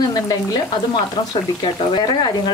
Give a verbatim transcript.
എന്നുണ്ടെങ്കിൽ അത് മാത്രം ശ്രദ്ധിക്കുക കേട്ടോ. വേറെ കാര്യങ്ങൾ